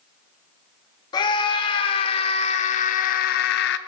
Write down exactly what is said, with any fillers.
(no speech)